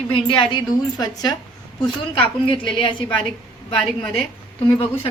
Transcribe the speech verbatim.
भेंडी आधी धुवून स्वच्छ पुसून कापून घेतलेली अशी बारीक बारीक मध्ये तुम्ही बघू शकता।